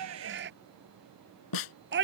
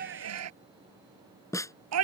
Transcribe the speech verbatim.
(no speech)